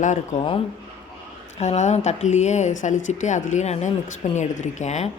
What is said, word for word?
நல்லாயிருக்கும். அதனால நான் தட்டுலேயே சலிச்சுட்டு அதுலேயே நான் மிக்ஸ் பண்ணி எடுத்திருக்கேன்.